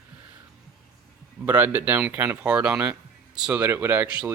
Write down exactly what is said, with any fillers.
but I bit down kind of hard on it so that it would actually